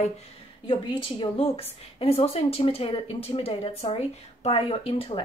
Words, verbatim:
your beauty, your looks, and is also intimidated, intimidated, sorry, by your intellect.